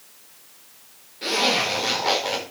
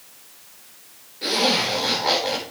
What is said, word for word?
(no speech)